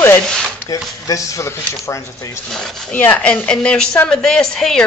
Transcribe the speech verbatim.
wood. Yeah, this is for the picture frames that they used to make. Yeah, and, and there's some of this here